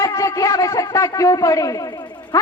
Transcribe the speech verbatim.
राज्य की आवश्यकता क्यों पड़ी?